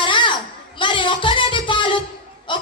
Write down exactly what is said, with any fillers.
మరి ఒకరిది పాలు